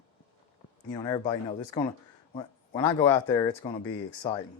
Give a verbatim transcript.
you know, and everybody knows it's going to, when I go out there, it's going to be exciting.